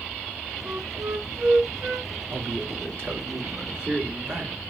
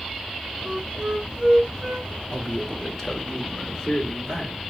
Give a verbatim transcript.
I'll be able to tell you when it's really bad.